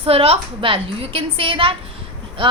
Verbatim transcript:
of value. You can say that